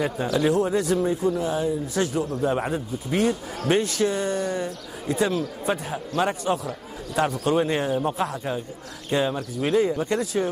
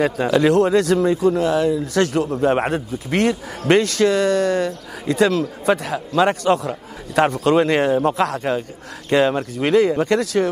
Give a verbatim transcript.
اللي هو لازم يكون نسجلوا بعدد كبير باش يتم فتح مراكز اخرى. تعرف القروان هي موقعها كمركز ولايه ما كانتش